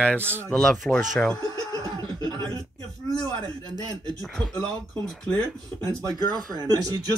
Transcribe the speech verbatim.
Guys, the Love Floor Show. And I flew at it, and then it just it all comes clear, and it's my girlfriend, and she just